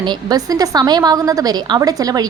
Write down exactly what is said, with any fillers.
തന്നെ ബസിന്റെ സമയമാകുന്നത് വരെ അവിടെ ചെലവഴിക്കും.